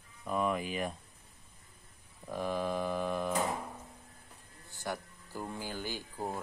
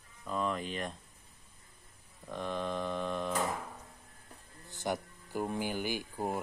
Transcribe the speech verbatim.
Oh iya, uh, satu mili kurang